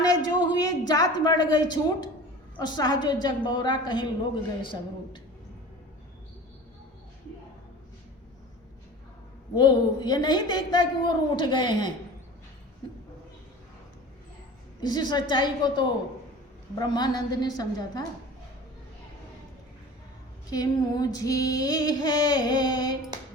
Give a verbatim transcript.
ने जो हुए जात बढ़ गई छूट, और सहजो जग बौरा कहीं लोग गए सब रूठ। वो ये नहीं देखता कि वो रूठ गए हैं। इसी सच्चाई को तो ब्रह्मानंद ने समझा था कि मुझे है